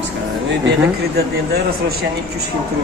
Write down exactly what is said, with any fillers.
Biedne krydy, resolution nie